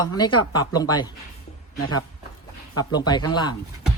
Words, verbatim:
อันนี้ก็ปรับลงไปนะครับปรับลงไปข้างล่าง